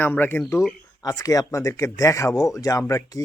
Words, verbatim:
আমরা কিন্তু আজকে আপনাদেরকে দেখাবো যে আমরা কি